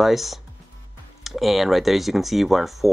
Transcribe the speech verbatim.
device. And right there, as you can see, we're on four